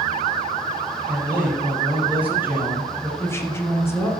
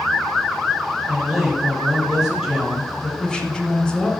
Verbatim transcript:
And late, my mom goes to jail, but if she joins up,